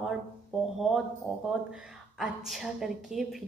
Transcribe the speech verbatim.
और बहुत बहुत अच्छा करके